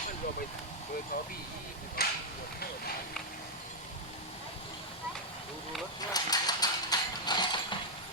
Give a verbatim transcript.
มันรวมไปโดยเขาพี่ดูดูรถ